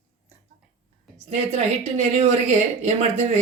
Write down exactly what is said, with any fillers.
ಸ್ನೇಹಿತರ ಹಿಟ್ಟು ನೆನೆಯುವವರೆಗೆ ಏನು ಮಾಡ್ತೀನಿ ರೀ,